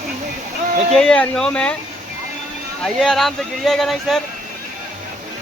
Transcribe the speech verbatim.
देखिए ये हरिओम है, आइए आराम से गिरिएगा नहीं सर।